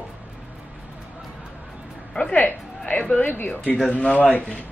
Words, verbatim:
Okay, I believe you. She does not like it.